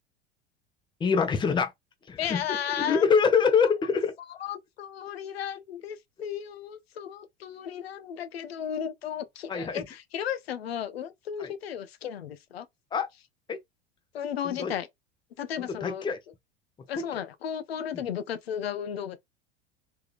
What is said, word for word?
言い訳するな。いやー、その通りなんですよ。その通りなんだけど、運動嫌い。はいはい、え、平林さんは運動自体は好きなんですか？はい、あ、え？運動自体。例えばその、あ、そうなんだ。高校の時部活が運動部。